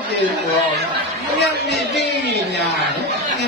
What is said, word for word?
Io mi figlia